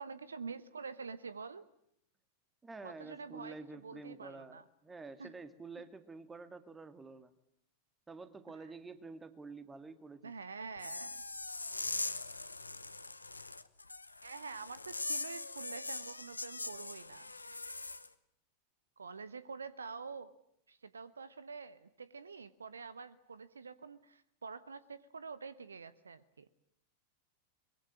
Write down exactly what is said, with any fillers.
অনেক কিছু মিস করে ফেলেছি বল, হ্যাঁ, এটা কতজনে স্কুল ভয় লাইফে প্রেম বলতেই করা। পারলো না। হ্যাঁ, সেটাই, স্কুল লাইফে প্রেম করাটা তোর আর হলো না। তারপর তো কলেজে গিয়ে প্রেমটা করলি, ভালোই করেছিস। হ্যাঁ, হ্যাঁ, হ্যাঁ, আমার তো ছিলই স্কুল লাইফে, আমি কখনো প্রেম করবোই না। কলেজে করে তাও সেটাও তো আসলে টেকেনি, পরে আবার করেছি যখন পড়াশোনা শেষ করে, ওটাই টিকে গেছে আর কি।